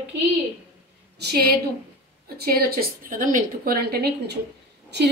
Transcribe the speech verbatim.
చేదు చేదు వచ్చేస్తుంది కదా, మెంతికూర అంటేనే కొంచెం